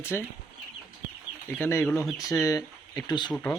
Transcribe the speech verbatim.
আছে এখানে এগুলো হচ্ছে একটু ছোট